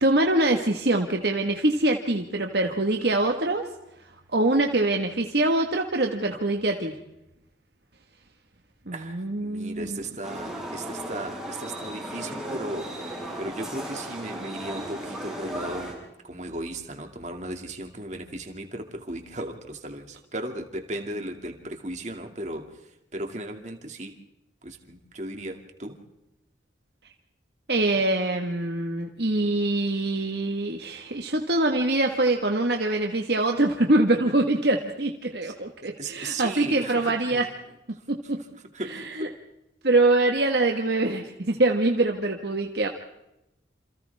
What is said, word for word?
Tomar una decisión que te beneficie a ti, pero perjudique a otros, o una que beneficie a otros, pero te perjudique a ti. Ah, mira, esta está, esta está, esta está difícil, pero, pero yo creo que sí me, me iría un poquito por un lado como egoísta, ¿no? Tomar una decisión que me beneficie a mí, pero perjudique a otros, tal vez. Claro, de- depende del, del prejuicio, ¿no? Pero, pero generalmente sí, pues yo diría, ¿tú? Em, y yo toda mi vida fue con una que beneficia a otro, pero me perjudique a ti, creo que. S- Así que Sí, probaría, probaría la de que me beneficie a mí, pero perjudique a